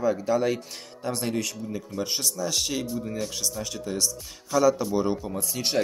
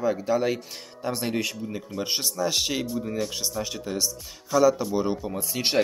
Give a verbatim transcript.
Kawałek dalej, tam znajduje się budynek numer szesnaście i budynek szesnaście to jest hala taboru pomocniczego.